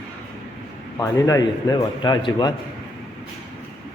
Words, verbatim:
पाणी नाही येत नाही वाटतं अजिबात.